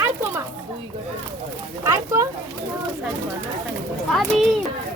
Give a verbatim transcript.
আর কো মাছ আর কো আদি